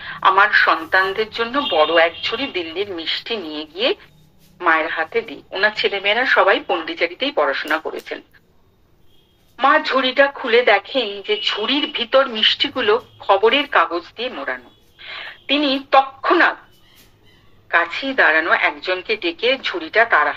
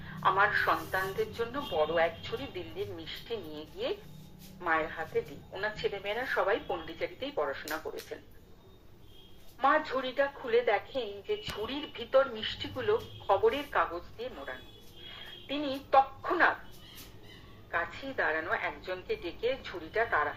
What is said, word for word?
আমার সন্তানদের জন্য বড় এক ঝুড়ি দিল্লির মিষ্টি নিয়ে গিয়ে মায়ের হাতে দিই। ওনার ছেলেমেয়েরা সবাই পন্ডিচারিতেই পড়াশোনা করেছেন। মা ঝুড়িটা খুলে দেখেন যে ঝুড়ির ভিতর মিষ্টিগুলো খবরের কাগজ দিয়ে মোড়ানো। তিনি তৎক্ষণাৎ কাছেই দাঁড়ানো একজনকে ডেকে ঝুড়িটা তার